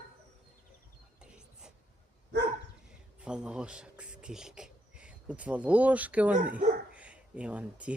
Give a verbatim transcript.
Дивіться. Волошок скільки. Тут волошки вони. І вон ті.